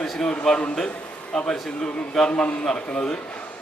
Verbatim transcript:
പരിശീലനം ഒരുപാടുണ്ട്. ആ പരിശീലന ഉദ്ഘാടനമാണ് നടക്കുന്നത്.